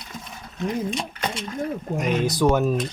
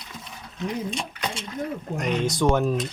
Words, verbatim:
ไอ้ส่วน